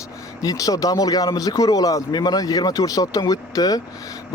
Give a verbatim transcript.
necha soat dam olganimizni ko'rib olamiz. Men mana yigirma to'rt soatdan o'tdi.